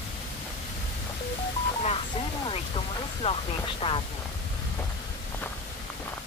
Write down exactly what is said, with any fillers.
Nach Süden Richtung Wiesloch-Weg starten.